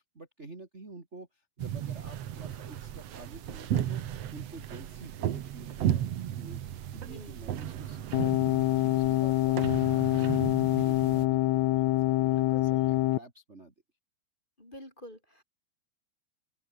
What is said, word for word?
But कहीं न कहीं उनको जब अगर आप थोड़ा-सा एक्स्ट्रा खाली करोगे तो उनको जल्द से जल्द मिल जाएगा। ये ये तो मैंने उसको सिखाया है। उसके बाद क्या होता है ना कि वो कहीं न कहीं बहुत सारी बिल्कुल आपको सही। ट्रैप्स बना देगी। बिल्कुल।